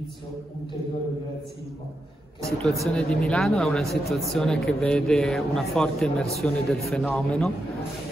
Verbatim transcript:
ulteriore violazismo. La situazione di Milano è una situazione che vede una forte emersione del fenomeno.